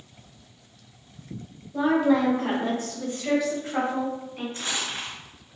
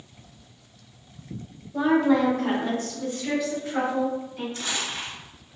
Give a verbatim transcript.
Lard lamb cutlets with strips of truffle and